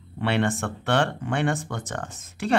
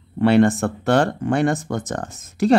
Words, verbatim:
Minus सत्तर minus पचास, ठीक है।